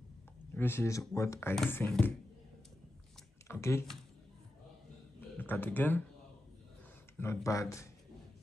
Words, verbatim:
This is what I think. Okay, look at again, not bad.